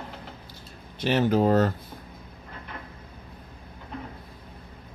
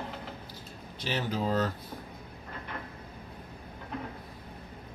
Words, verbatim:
Jam door.